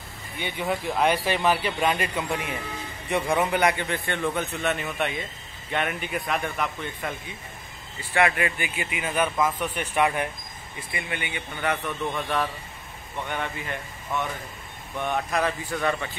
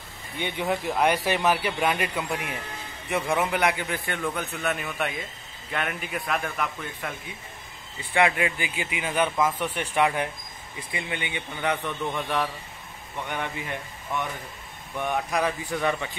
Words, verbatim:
ये जो है आई एस आई मार्क के ब्रांडेड कंपनी है, जो घरों पे लाके बेचते हैं। लोकल चूल्हा नहीं होता, ये गारंटी के साथ रहता आपको एक साल की। स्टार्ट रेट देखिए तीन हज़ार पाँच सौ से स्टार्ट है। स्टील में लेंगे पंद्रह सौ, दो हज़ार वगैरह भी है, और अट्ठारह बीस हज़ार पच्चीस